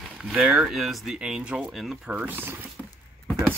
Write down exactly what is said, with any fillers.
There is the angel in the purse.